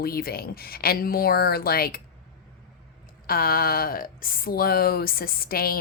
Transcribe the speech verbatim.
leaving, and more like uh, slow, sustained